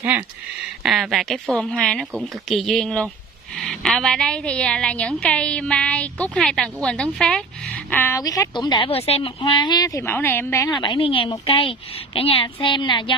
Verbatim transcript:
ha. À, và cái form hoa nó cũng cực kỳ duyên luôn. À, và đây thì là những cây mai cúc hai tầng của Huỳnh Tấn Phát. À, quý khách cũng đã vừa xem mọc hoa ha, thì mẫu này em bán là bảy mươi ngàn một cây. Cả nhà xem là do